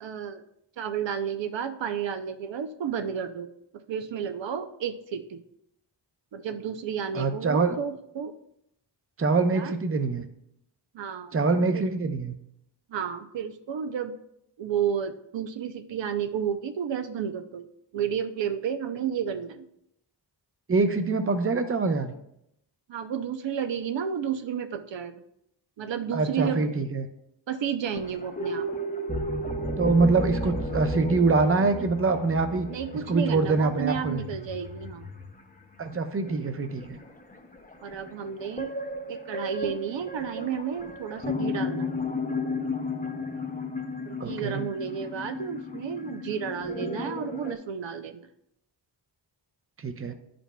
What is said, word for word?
अ, चावल डालने के बाद, पानी डालने के बाद उसको बंद कर दो और फिर उसमें लगवाओ एक सीटी। और जब दूसरी आने हाँ, को चावल तो उसको चावल में एक क्या? सीटी देनी है। हाँ चावल में एक फिर सीटी देनी है। हाँ फिर उसको जब वो दूसरी सीटी आने को होगी तो गैस बंद कर दो। मीडियम फ्लेम पे हमें ये करना है। एक सीटी में पक जाएगा चावल यार? हाँ वो दूसरी लगेगी ना, वो दूसरी में पक जाएगा। मतलब दूसरी अच्छा जब फिर ठीक है। पसीज जाएंगे वो अपने आप। तो मतलब इसको अ, सीटी उड़ाना है कि मतलब अपने आप ही नहीं कुछ इसको भी नहीं छोड़ करना, वो देना है अपने अपने आप को? आप निकल जाएगी। हाँ। अच्छा फिर ठीक है, फिर ठीक है। और अब हमने एक कढ़ाई लेनी है, कढ़ाई में हमें थोड़ा सा घी डालना है। और घी ओके। गर्म होने के बाद उसमें जीरा डाल देना है और वो लहसुन डाल देना है। ठीक है।